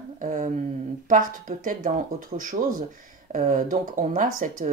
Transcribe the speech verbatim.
euh, partent peut-être dans autre chose. Euh, donc on a cette